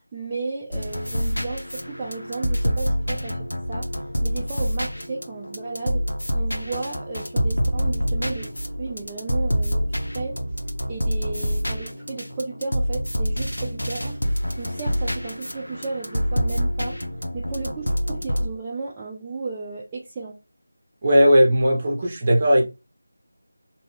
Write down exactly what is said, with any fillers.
Mais heu, j'aime bien surtout par exemple, je sais pas si toi tu as fait ça, mais des fois au marché quand on se balade, on voit, heu, sur des stands justement des fruits mais vraiment, heu, frais et des enfin des fruits de producteurs en fait, des jus de producteurs. Donc certes ça coûte un tout petit peu plus cher et des fois même pas, mais pour le coup je trouve qu'ils ont vraiment un goût, heu, excellent. Ouais, ouais, moi pour le coup, je suis d'accord avec